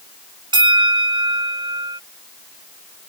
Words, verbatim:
(no speech)